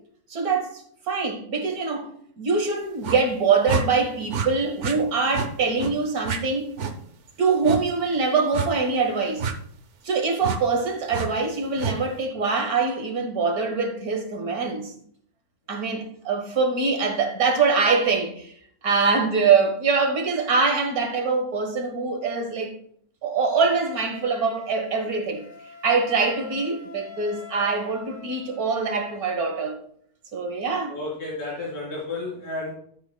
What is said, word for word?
So that's fine because you know you shouldn't get bothered by people who are telling you something to whom you will never go for any advice. So if a person's advice you will never take, why are you even bothered with his comments? I mean, uh, for me, uh, th- that's what I think. And, uh, you know, because I am that type of person who is like a- always mindful about e- everything. I try to be because I want to teach all that to my daughter. So, yeah. Okay, that is wonderful. And